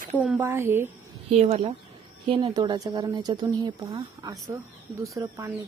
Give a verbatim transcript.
कोंबा आहे हे वाला, हे नाही तोडायचं कारण ह्याच्यातून हे पहा असं दुसरं पान